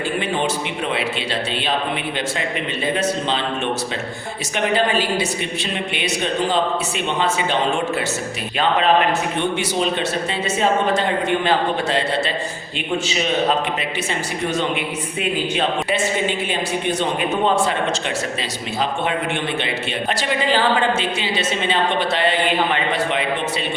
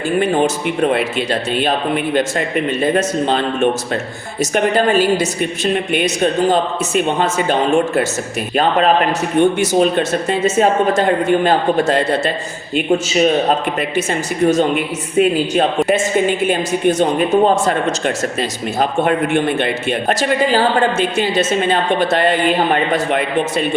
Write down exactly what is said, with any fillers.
में नोट्स भी प्रोवाइड किए जाते हैं। ये आपको मेरी वेबसाइट पे मिल जाएगा सलमान ब्लॉग्स पर। इसका बेटा मैं लिंक डिस्क्रिप्शन में प्लेस कर दूंगा, आप इसे वहाँ से डाउनलोड कर सकते हैं। यहाँ पर आप एमसीक्यू भी सोल्व कर सकते हैं। जैसे आपको पता है हर वीडियो में आपको बताया जाता है ये कुछ आपके प्रैक्टिस एमसीक्यूज होंगे, इससे नीचे आपको टेस्ट करने के लिए एमसीक्यूज होंगे, तो वो आप सारा कुछ कर सकते हैं। इसमें आपको हर वीडियो में गाइड किया। अच्छा बेटा यहाँ पर आप देखते हैं, जैसे मैंने आपको बताया ये हमारे पास व्हाइट बॉक्स